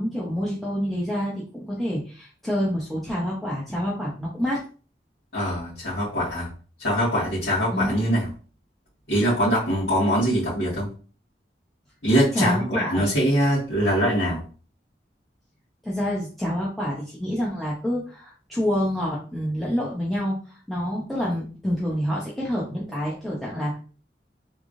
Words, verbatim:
kiểu mojito như thế ra thì cũng có thể chơi một số trà hoa quả, trà hoa quả nó cũng mát. Ờ, trà hoa quả à? Trà hoa quả thì trà hoa quả như Ừm. nào? Ý là có đặc có món gì đặc biệt không? Ý là Trà trà hoa hoa quả nó quả sẽ là loại nào? thật ra trà hoa quả thì chị nghĩ rằng là cứ chua ngọt ừ, lẫn lộn với nhau, nó tức là thường thường thì họ sẽ kết hợp những cái kiểu dạng là